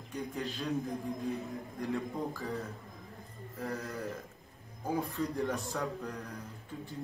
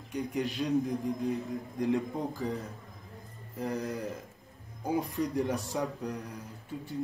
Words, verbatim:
quelques jeunes de, de, de, de l'époque euh, ont fait de la S A P euh, toute une